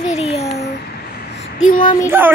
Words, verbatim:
Video. Do you want me to?